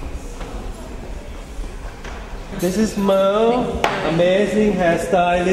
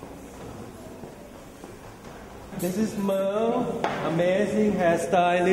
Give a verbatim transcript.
This is Merle, amazing hairstylist.